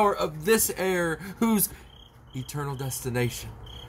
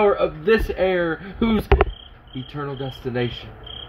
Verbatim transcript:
of this air, whose eternal destination